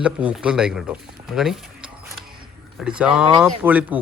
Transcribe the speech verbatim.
നല്ല പൂക്കളുണ്ടായിരിക്കണം കേട്ടോ. കണി അടിച്ചാപ്പൊളി പൂ